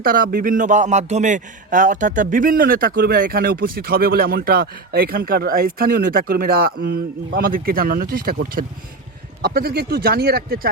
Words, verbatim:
তারা বিভিন্ন মাধ্যমে অর্থাৎ বিভিন্ন নেতাকর্মীরা এখানে উপস্থিত হবে বলে এমনটা এখানকার স্থানীয় নেতাকর্মীরা আমাদেরকে জানানোর চেষ্টা করছেন। আপনাদেরকে একটু জানিয়ে রাখতে চাই